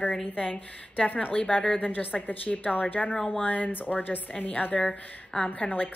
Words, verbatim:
or anything. Definitely better than just like the cheap Dollar General ones or just any other um, kind of like